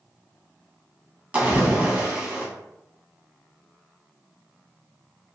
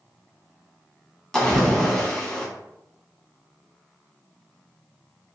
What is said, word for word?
(no speech)